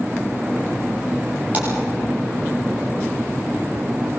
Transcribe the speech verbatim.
(no speech)